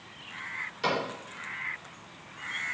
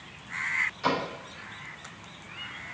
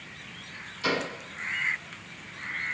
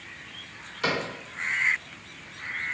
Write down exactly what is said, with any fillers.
(no speech)